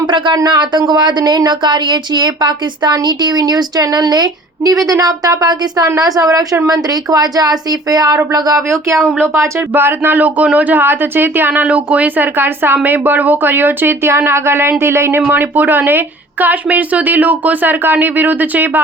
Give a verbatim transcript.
પ્રકારના આતંકવાદને નકારીએ છીએ। પાકિસ્તાની ટીવી ન્યૂઝ ચેનલને નિવેદન આપતા પાકિસ્તાનના સંરક્ષણ મંત્રી ખ્વાજા આસિફે આરોપ લગાવ્યો કે આ હુમલો પાછળ ભારતના લોકોનો જ હાથ છે। ત્યાંના લોકોએ સરકાર સામે બળવો કર્યો છે। ત્યાં નાગાલેન્ડથી લઈને મણિપુર અને કાશ્મીર સુધી લોકો સરકારની વિરુદ્ધ છે।